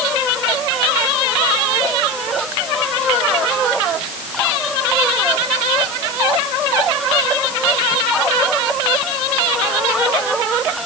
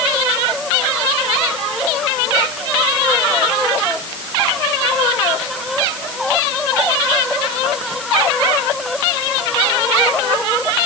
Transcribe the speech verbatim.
(no speech)